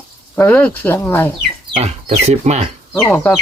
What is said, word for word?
ก็เลยเขียนไว้อ่ะกระซิบมาโอ้ก็